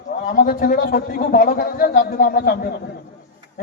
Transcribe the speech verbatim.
আমাদের ছেলেরা সত্যি খুব ভালো খেলেছে, যার জন্য আমরা চ্যাম্পিয়ন হয়েছি।